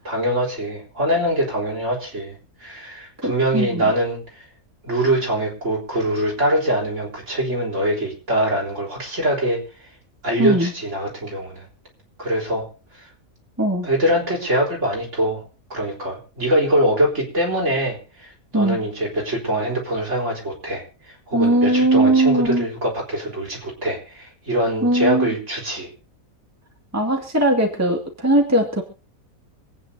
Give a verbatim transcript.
당연하지. 화내는 게 당연히 하지. 분명히 음, 나는 룰을 정했고 그 룰을 따르지 않으면 그 책임은 너에게 있다라는 걸 확실하게 음, 알려주지, 나 같은 경우는. 그래서 어, 애들한테 제약을 많이 둬. 그러니까 네가 이걸 어겼기 때문에 너는 음, 이제 며칠 동안 핸드폰을 사용하지 못해. 혹은 며칠 동안 음, 친구들과 밖에서 놀지 못해. 이런 음. 제약을 주지. 아, 확실하게 그 페널티 같은